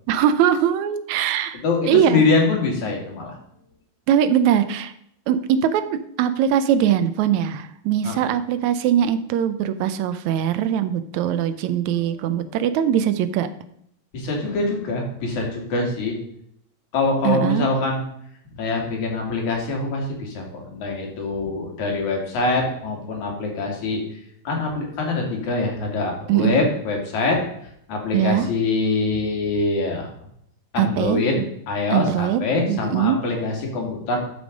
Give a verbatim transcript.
Itu itu Iya, sendirian pun bisa itu malah. tapi bentar. Em, Itu kan aplikasi di handphone ya. Misal Heeh. aplikasinya itu berupa software yang butuh login di komputer itu bisa juga. Bisa juga juga, bisa juga sih. Kalau kalau Heeh. misalkan kayak bikin aplikasi aku pasti bisa kok, entah itu dari website maupun aplikasi. Kan apli kan ada tiga ya, ada web, Mm-mm. website, aplikasi Ya, Android, H P, iOS, Android. H P, sama Mm-mm. aplikasi komputer.